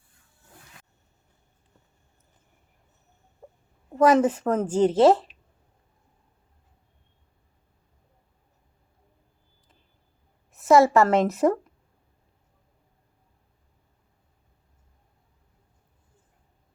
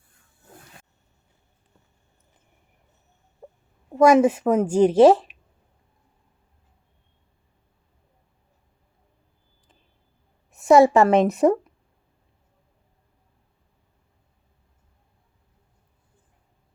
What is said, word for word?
ಒಂದು ಸ್ಪೂನ್ ಜೀರಿಗೆ, ಸ್ವಲ್ಪ ಮೆಣಸು,